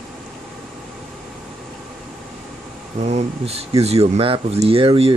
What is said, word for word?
Um, this gives you a map of the area.